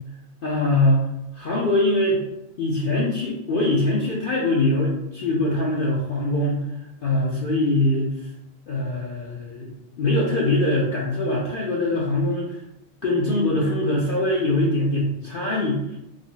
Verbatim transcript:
呃，韩国因为以前去，我以前去泰国旅游去过他们的皇宫，啊、所以呃没有特别的感受吧。泰国的这个皇宫跟中国的风格稍微有一点点差异。